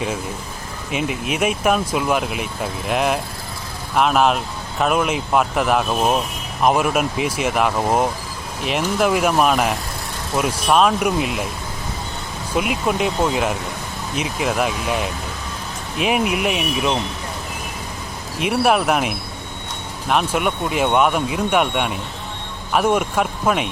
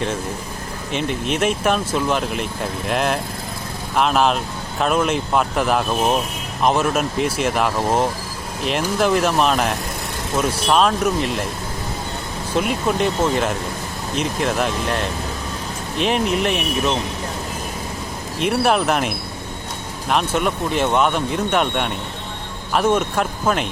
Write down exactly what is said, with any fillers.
என்று இதைத்தான் சொல்வார்களே தவிர, ஆனால் கடவுளை பார்த்ததாகவோ அவருடன் பேசியதாகவோ எந்த விதமான ஒரு சான்றும் இல்லை. சொல்லிக்கொண்டே போகிறார்கள் இருக்கிறதா இல்லை என்று. ஏன் இல்லை என்கிறோம்? இருந்தால்தானே, நான் சொல்லக்கூடிய வாதம் இருந்தால்தானே, அது ஒரு கற்பனை.